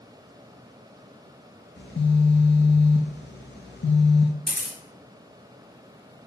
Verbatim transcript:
(no speech)